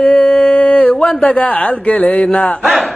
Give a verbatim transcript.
وانت قاعد قلينا